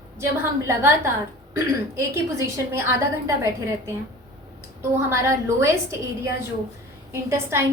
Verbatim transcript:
जब हम लगातार एक ही पोजीशन में आधा घंटा बैठे रहते हैं तो हमारा लोएस्ट एरिया जो इंटेस्टाइन